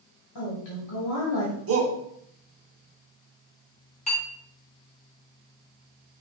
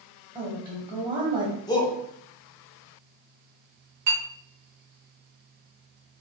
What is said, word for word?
Oh, don't go on like...